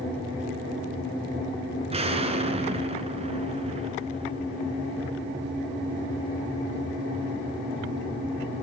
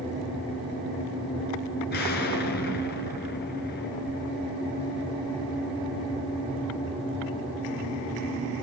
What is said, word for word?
(no speech)